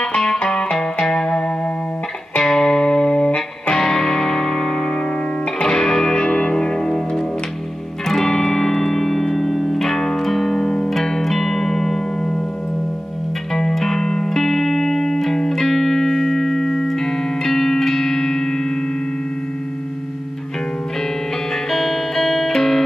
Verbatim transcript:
(no speech)